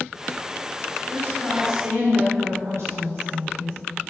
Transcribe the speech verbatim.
Let's now stand up for our personal sentences.